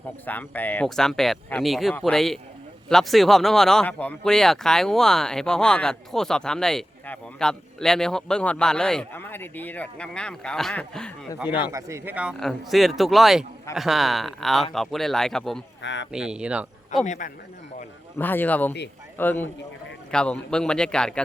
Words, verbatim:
หกสามแปด หกสามแปดอันนี้คือผู้ใดรับซื้อพร้อมนะพ่อเนาะผู้ใดอยากขายงัวให้พ่อฮ้อก็โทรสอบถามได้กับแลนด์ไปเบิ้งฮอดบ้านเลยเอามาดีๆด้วยงามๆเก่ามาพี่น้องกับซื้อที่เก่าซื้อทุกร้อยเอาขอบคุณหลายๆครับผมนี่พี่น้องโอ้มาอยู่ครับผมเบิ้งครับผมเบิ้งบรรยากาศ